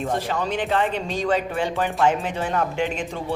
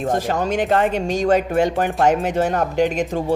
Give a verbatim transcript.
तो Xiaomi ने कहा है कि M I U I twelve point five में जो है ना अपडेट के थ्रू